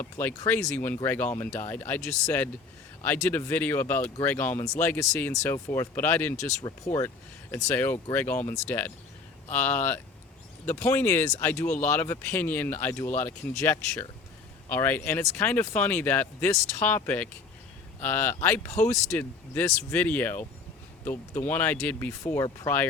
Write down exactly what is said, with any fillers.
like crazy when Gregg Allman died. I just said, I did a video about Gregg Allman's legacy and so forth, but I didn't just report and say, oh, Gregg Allman's dead. Uh, the point is, I do a lot of opinion, I do a lot of conjecture, all right? And it's kind of funny that this topic, uh, I posted this video, the, the one I did before prior